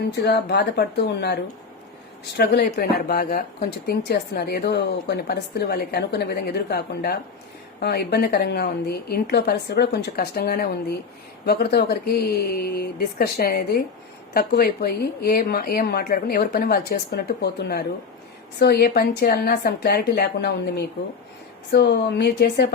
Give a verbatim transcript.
కొంచెంగా బాధపడుతూ ఉన్నారు, స్ట్రగుల్ అయిపోయినారు, బాగా కొంచెం థింక్ చేస్తున్నారు. ఏదో కొన్ని పరిస్థితులు వాళ్ళకి అనుకునే విధంగా ఎదురు కాకుండా ఇబ్బందికరంగా ఉంది. ఇంట్లో పరిస్థితి కూడా కొంచెం కష్టంగానే ఉంది. ఒకరితో ఒకరికి డిస్కషన్ అనేది తక్కువైపోయి ఏం ఏం మాట్లాడుకుని ఎవరి పని వాళ్ళు చేసుకున్నట్టు పోతున్నారు. సో ఏ పని చేయాలన్నా సమ్ క్లారిటీ లేకుండా ఉంది మీకు. సో మీరు చేసే